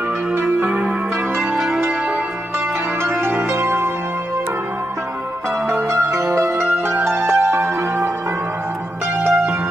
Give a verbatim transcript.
(no speech)